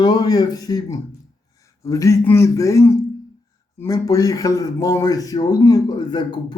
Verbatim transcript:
Здоров'я всім! В літній день ми поїхали з мамою сьогодні закупити